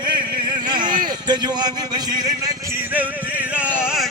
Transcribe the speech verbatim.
ਤੇ ਜਵਾਨੀ ਬਸ਼ੀਰ ਨਖੀ ਦੇ ਉੱਤੇ